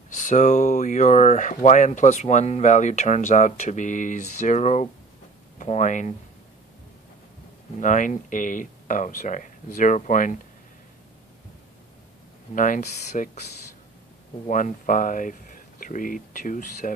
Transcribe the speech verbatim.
So your yn plus one value turns out to be zero point nine eight, oh sorry, zero point nine six one five three two seven